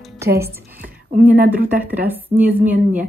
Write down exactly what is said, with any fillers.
Cześć! U mnie na drutach teraz niezmiennie